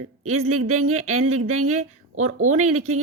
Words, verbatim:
is लिख देंगे, N लिख देंगे और ओ नहीं लिखेंगे